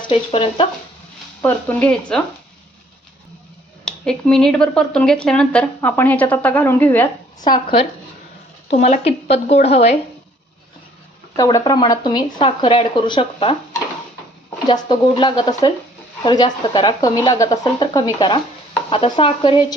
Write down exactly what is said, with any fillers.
स्टेजपर्यंत परतून घ्यायचं. एक मिनिटभर परतून घेतल्यानंतर आपण ह्याच्यात आता घालून घेऊयात साखर. तुम्हाला कितपत गोड हवंय तेवढ्या प्रमाणात तुम्ही साखर ॲड करू शकता. जास्त गोड लागत असेल तर जास्त करा, कमी लागत असेल तर कमी करा. आता साखर ह्याची